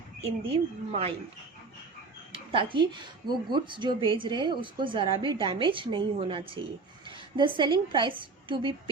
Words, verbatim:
इन दी mine, ताकि वो goods जो भेज रहे हैं उसको ज़रा भी डैमेज नहीं होना चाहिए। The selling price to be